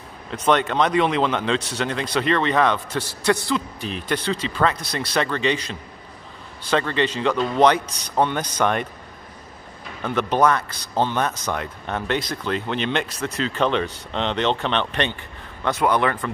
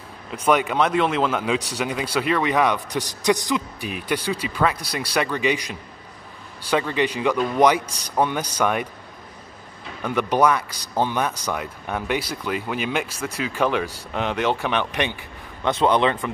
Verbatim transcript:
It's like, am I the only one that notices anything? So here we have tessuti, tessuti, practicing segregation. Segregation, you've got the whites on this side and the blacks on that side. And basically, when you mix the two colors, uh, they all come out pink. That's what I learned from